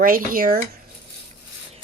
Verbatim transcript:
Right here,